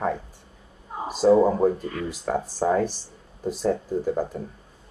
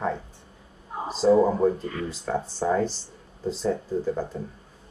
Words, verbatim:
height. So I'm going to use that size to set to the button.